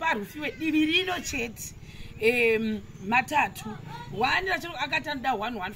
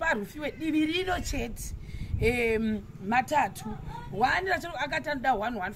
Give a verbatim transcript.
parufiwe divi rino chete um matatu one akati anoda one one